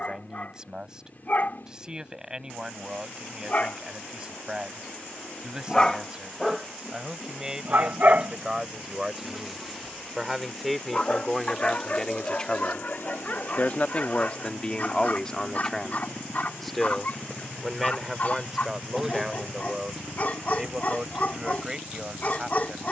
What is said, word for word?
I needs must, to see if anyone will give me a drink and a piece of bread. Ulysses answered, I hope you may be as good to the gods as you are to me, for having saved me from going about and getting into trouble. There is nothing worse than being always on the tramp. Still, when men have once got low down in the world, they will go to do a great deal on behalf of themselves.